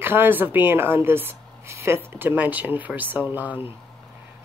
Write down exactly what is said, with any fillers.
because of being on this fifth dimension for so long.